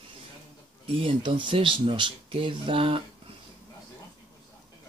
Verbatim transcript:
Y entonces nos queda